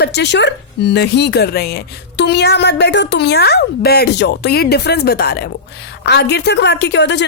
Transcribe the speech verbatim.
बच्चे शुड नहीं कर रहे हैं। तुम यहां मत बैठो, तुम यहां बैठ जाओ। तो ये डिफरेंस बता रहा है वो। आगर्थक वाक्य क्या होता है?